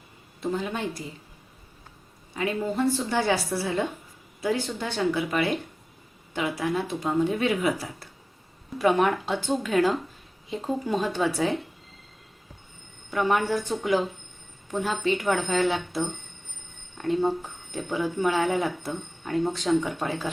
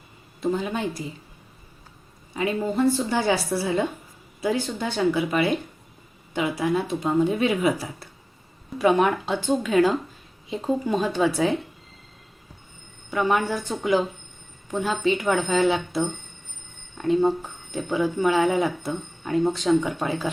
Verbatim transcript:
तुम्हाला माहिती आहे. आणि मोहनसुद्धा जास्त झालं तरीसुद्धा शंकरपाळे तळताना तुपामध्ये विरघळतात. प्रमाण अचूक घेणं हे खूप महत्त्वाचं आहे. प्रमाण जर चुकलं पुन्हा पीठ वाढवायला लागतं आणि मग ते परत मळायला लागतं आणि मग शंकरपाळे करायला